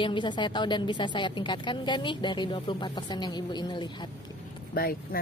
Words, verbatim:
yang bisa saya tahu dan bisa saya tingkatkan nggak nih dari dua puluh empat persen yang Ibu ini lihat? Baik. Nah,